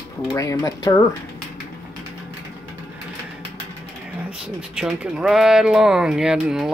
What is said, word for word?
parameter. This thing's chunking right along, adding a